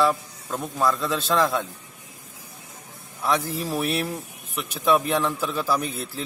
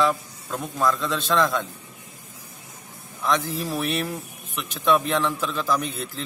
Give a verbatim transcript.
प्रमुख मार्गदर्शनाखाली आज ही मोहीम स्वच्छता अभियान अंतर्गत आम्ही घेतली।